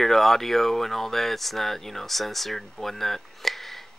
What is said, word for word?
the audio and all that. It's not, you know, censored and whatnot.